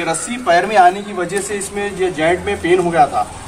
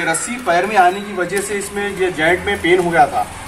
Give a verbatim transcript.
रस्सी पैर में आने की वजह से इसमें ये जॉइंट में पेन हो गया था।